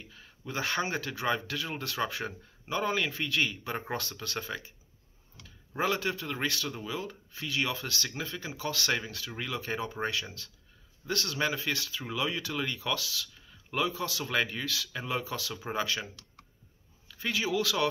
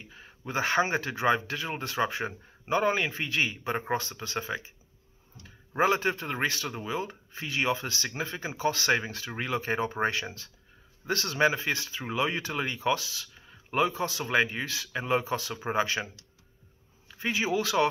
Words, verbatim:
with a hunger to drive digital disruption not only in Fiji but across the Pacific. Relative to the rest of the world, Fiji offers significant cost savings to relocate operations. This is manifest through low utility costs, low costs of land use, and low costs of production. Fiji also